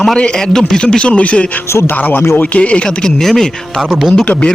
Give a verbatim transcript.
আমারে একদম পিছন পিছন লইছে। সো দাঁড়াও, আমি ওইকে এইখান থেকে নেমে তারপর বন্দুকটা বের